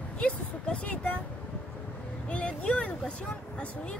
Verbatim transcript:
hizo su casita y le dio educación a su hijo.